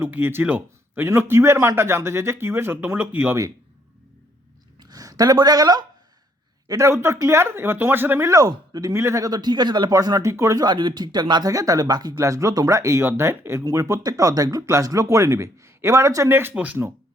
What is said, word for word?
লুকিয়েছিল। ওই জন্য কিউ এর মানটা জানতে চেয়েছে, কিউ এর সত্যমূল্য কী হবে। তাহলে বোঝা গেল, এটার উত্তর ক্লিয়ার। এবার তোমার সাথে মিললো, যদি মিলে থাকে তো ঠিক আছে, তাহলে পড়াশোনা ঠিক করেছো। আর যদি ঠিকঠাক না থাকে তাহলে বাকি ক্লাসগুলো তোমরা এই অধ্যায়ের এরকম করে প্রত্যেকটা অধ্যায়গুলো ক্লাসগুলো করে নেবে। এবার হচ্ছে নেক্সট প্রশ্ন।